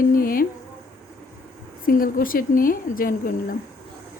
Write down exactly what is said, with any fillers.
নিয়ে single crochet নিয়ে join করে নিলাম।